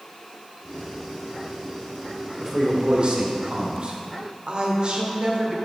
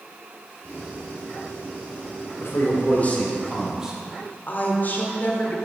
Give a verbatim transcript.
But for your voice sake, calms. I shall never